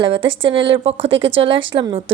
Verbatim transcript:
বাতাস চ্যানেলের পক্ষ থেকে চলে আসলাম নতুন